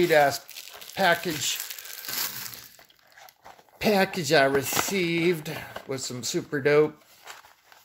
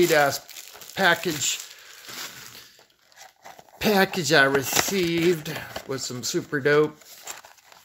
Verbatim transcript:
ass package package I received with some super dope